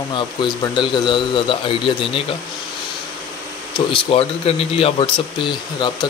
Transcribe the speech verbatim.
मैं आपको इस बंडल का ज़्यादा से ज़्यादा आइडिया देने का। तो इसको ऑर्डर करने के लिए आप व्हाट्सएप पे रब्ता